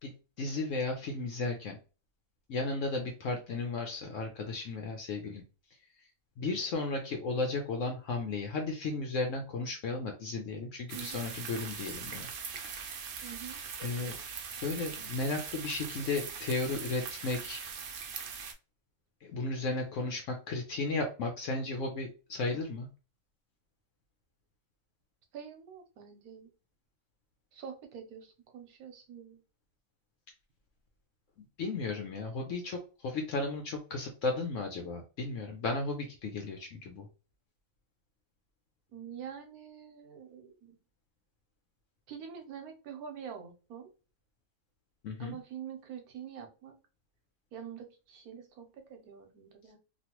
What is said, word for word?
Bir dizi veya film izlerken yanında da bir partnerin varsa, arkadaşın veya sevgilin, bir sonraki olacak olan hamleyi, hadi film üzerinden konuşmayalım da dizi diyelim çünkü bir sonraki bölüm diyelim buna. Hı hı. Ee, Böyle meraklı bir şekilde teori üretmek, bunun üzerine konuşmak, kritiğini yapmak sence hobi sayılır mı? Sayılmaz bence. Sohbet ediyorsun, konuşuyorsun yine. Bilmiyorum ya. Hobi çok, hobi tanımını çok kısıtladın mı acaba? Bilmiyorum. Bana hobi gibi geliyor çünkü bu. Yani film izlemek bir hobi olsun Hı hı. ama filmin kritiğini yapmak yanımdaki kişiyle sohbet ediyorumdur yani.